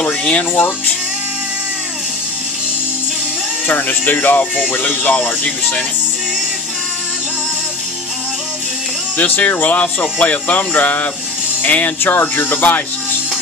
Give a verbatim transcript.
In works. Turn this dude off before we lose all our juice in it. This here will also play a thumb drive and charge your devices.